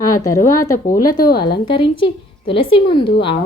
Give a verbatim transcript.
ఆ తరువాత పూలతో అలంకరించి తులసి ముందు